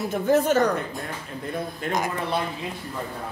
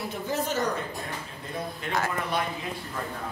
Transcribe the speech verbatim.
to visit her. Okay, ma'am, and they don't, they don't want to allow you entry right now.